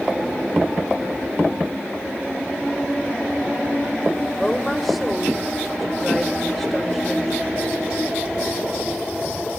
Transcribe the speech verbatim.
Oh my soul, driving instructions.